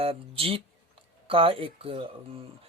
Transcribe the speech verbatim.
जीत का एक